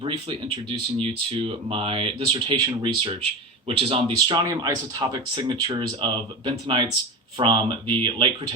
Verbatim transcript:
briefly introducing you to my dissertation research, which is on the strontium isotopic signatures of bentonites from the late Cretaceous